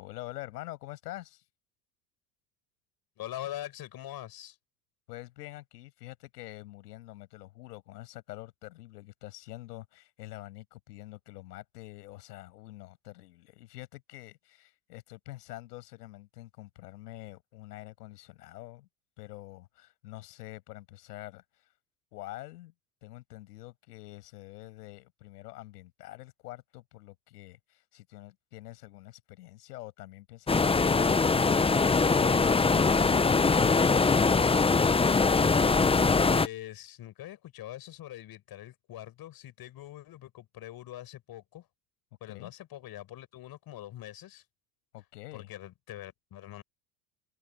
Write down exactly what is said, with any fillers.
Hola, hola hermano, ¿cómo estás? Hola, hola Axel, ¿cómo vas? Pues bien aquí, fíjate que muriéndome, te lo juro, con esa calor terrible que está haciendo el abanico pidiendo que lo mate, o sea, uy no, terrible. Y fíjate que estoy pensando seriamente en comprarme un aire acondicionado, pero no sé, para empezar, ¿cuál? Tengo entendido que se debe de primero ambientar el cuarto, por lo que si tienes tienes alguna experiencia o también piensas comprarte Pues nunca había escuchado eso sobre inventar el cuarto. Sí tengo uno, me compré uno hace poco. Ok, Bueno, no hace poco, ya por le tengo uno como dos meses. ok. Porque de de verdad, hermano.